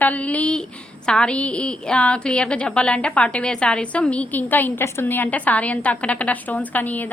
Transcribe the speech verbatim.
Totally sorry క్లియర్గా చెప్పాలంటే party wear saris. మీకు ఇంకా ఇంట్రెస్ట్ ఉంది అంటే సారీ అంతా అక్కడక్కడ స్టోన్స్ కానీ